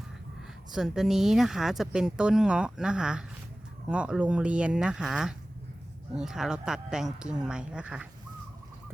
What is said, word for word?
ส่วนตัวนี้นะคะจะเป็นต้นเงาะนะคะเงาะโรงเรียนนะคะนี่ค่ะเราตัดแต่งกิ่งใหม่แล้วค่ะ